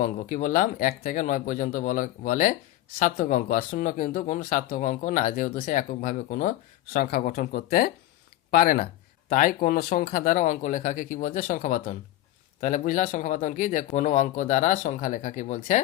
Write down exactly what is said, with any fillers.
অঙ্ক কি বললাম, এক থেকে নয় পর্যন্ত বলে সার্থক অঙ্ক, আর শূন্য কিন্তু কোনো সার্থক অঙ্ক না, যেহেতু সে এককভাবে কোনো সংখ্যা গঠন করতে পারে না। তাই কোনো সংখ্যা দ্বারা অঙ্ক লেখাকে কি বলছে, সংখ্যাবাতন। তাহলে বুঝলাম সংখ্যাবাতন কি, যে কোনো অঙ্ক দ্বারা সংখ্যা লেখাকে বলছে